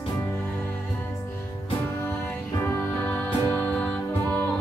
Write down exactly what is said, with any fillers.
(no speech)